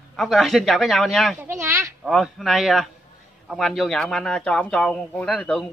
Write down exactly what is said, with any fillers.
Ông xin chào cả nhà mình nha. Chào cả nhà. Rồi hôm nay ông anh vô nhà ông anh cho ông cho con đất tượng